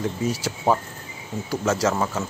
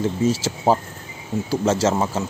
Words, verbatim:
lebih cepat untuk belajar makan.